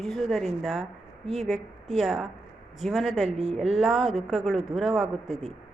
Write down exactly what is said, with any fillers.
ತ್ಯಜಿಸುವುದರಿಂದ ಈ ವ್ಯಕ್ತಿಯ ಜೀವನದಲ್ಲಿ ಎಲ್ಲ ದುಃಖಗಳು ದೂರವಾಗುತ್ತದೆ.